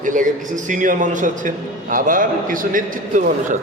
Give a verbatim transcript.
এলাকার কিছু সিনিয়র মানুষ আছেন, আবার কিছু নেতৃত্ব মানুষ আছে।